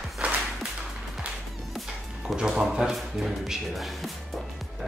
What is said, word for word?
Koca panter yemedi bir şeyler.